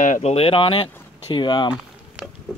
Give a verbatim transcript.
uh, the lid on it to um,